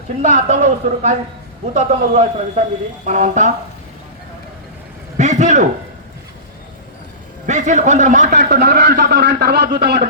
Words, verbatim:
చిన్న అర్థంలో వస్తారు కానీ భూతత్వంలో చూడాల్సిన విషయం ఇది. మనమంతా బీసీలు బీసీలు కొందరు మాట్లాడుతూ నలభై రెండు శాతం రాని తర్వాత చూద్దామంటే